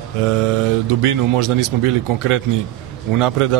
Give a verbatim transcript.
e, dubinu, možda nismo bili konkretni u napredak.